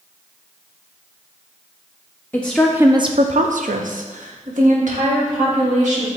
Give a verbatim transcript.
It struck him as preposterous that the entire population